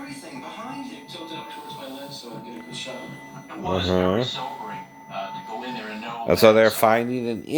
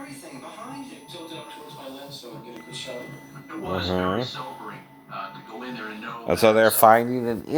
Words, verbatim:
everything behind it. Tilt it up towards my lens so I get a good shot. It was uh-huh. very sobering uh, to go in there and know. So they're finding an